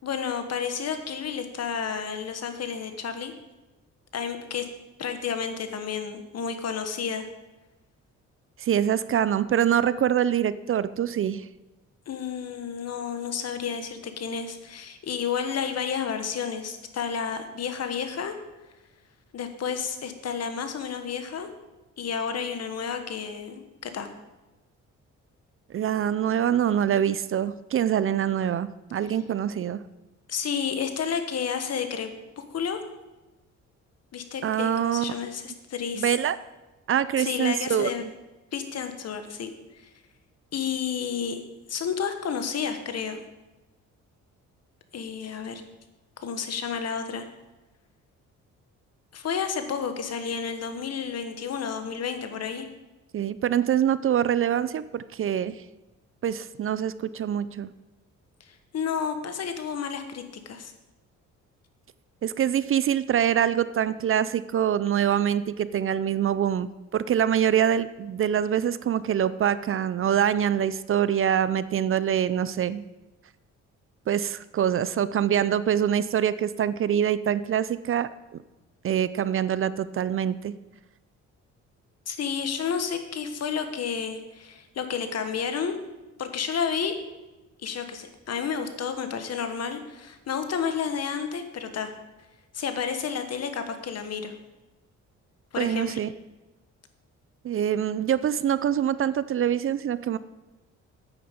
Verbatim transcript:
Bueno, parecido a Kill Bill está Los Ángeles de Charlie, em, que es prácticamente también muy conocida. Sí, esa es canon, pero no recuerdo el director, tú sí. Mm, no, no sabría decirte quién es. Y igual hay varias versiones. Está la vieja vieja, después está la más o menos vieja y ahora hay una nueva que, ¿qué tal? La nueva no, no la he visto. ¿Quién sale en la nueva? ¿Alguien conocido? Sí, está la que hace de Crepúsculo, ¿viste? Eh, ¿cómo se llama Ah, esa actriz? ¿Bella? Ah, Sí, Kristen la que hace Stewart. de Kristen Stewart, sí. Y son todas conocidas, creo. Eh, a ver, ¿cómo se llama la otra? Fue hace poco que salía, en el dos mil veintiuno, dos mil veinte, por ahí. Sí, pero entonces no tuvo relevancia porque pues no se escuchó mucho. No, pasa que tuvo malas críticas. Es que es difícil traer algo tan clásico nuevamente y que tenga el mismo boom, porque la mayoría del- de, las veces como que lo opacan o dañan la historia metiéndole, no sé, pues cosas o cambiando pues una historia que es tan querida y tan clásica, eh, cambiándola totalmente. Sí, yo no sé qué fue lo que, lo que le cambiaron, porque yo la vi y yo qué sé, a mí me gustó, me pareció normal. Me gustan más las de antes, pero está. Si aparece en la tele, capaz que la miro, por Bueno, ejemplo. sí. Em, yo pues no consumo tanto televisión, sino que